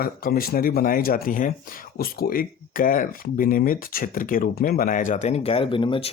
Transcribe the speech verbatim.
कमिश्नरी बनाई जाती हैं उसको एक गैर विनियमित क्षेत्र के रूप में बनाया जाता है, यानी गैर विनियमित